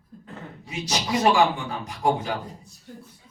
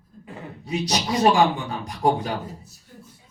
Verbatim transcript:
우리 집구석 한번 한번 바꿔보자고.